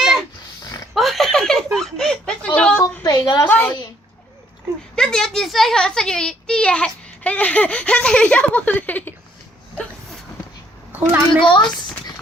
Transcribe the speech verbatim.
我老公俾噶啦，所以一定要跌衰佢，食完啲嘢係係係一定要一步嚟。如果